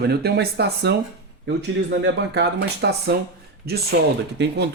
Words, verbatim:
Eu tenho uma estação, eu utilizo na minha bancada uma estação de solda, que tem controle